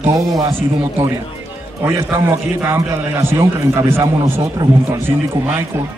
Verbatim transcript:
Todo ha sido notorio. Hoy estamos aquí, esta amplia delegación que la encabezamos nosotros junto al síndico Michael.